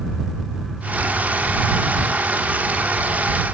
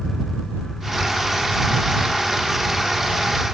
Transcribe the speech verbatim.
(no speech)